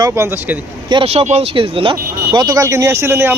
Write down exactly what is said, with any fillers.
পঞ্চাশ কেজি তেরোশো পঞ্চাশ কেজি তো না? গতকালকে নিয়ে আসছিলেন